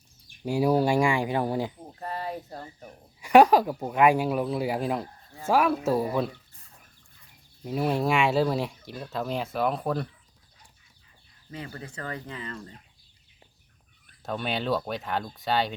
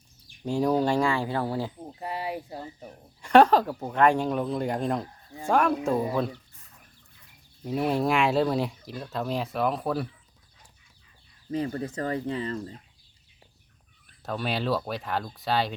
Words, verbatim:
เมนูง่ายๆพี่น้องวันนี้ปูไข่สองตัวกับปูไข่ยังลงเหลือพี่น้องสองตัวคนเมนูง่ายๆเลยมื้อนี้กินกับเฒ่าแม่สองคนแม่บ่ได้ซอยยาวเลยเฒ่าแม่ลวกไว้ถาลูกชาย